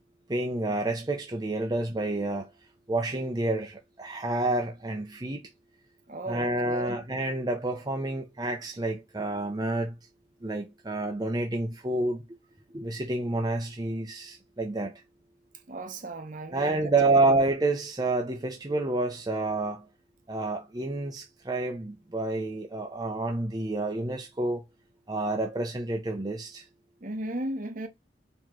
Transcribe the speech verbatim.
paying uh, respects to the elders by uh, washing their hair and feet, Okay. uh, and uh, performing acts like uh, mirth, like uh, donating food, visiting monasteries, like that. Awesome. I mean, And that's uh, amazing. it is uh, the festival was uh, uh, inscribed by uh, uh, on the uh, UNESCO uh, representative list. Mm-hmm, mm-hmm.